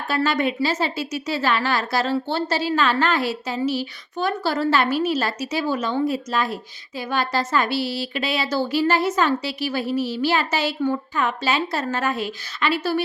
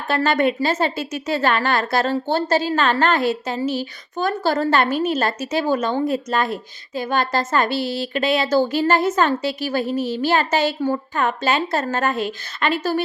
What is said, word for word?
काकांना भेटण्यासाठी तिथे जाणार, कारण कोणतरी नाना आहेत त्यांनी फोन करून दामिनीला तिथे बोलावून घेतलं आहे. तेव्हा आता सावी इकडे या दोघींनाही सांगते की वहिनी, मी आता एक मोठा प्लॅन करणार आहे आणि तुम्ही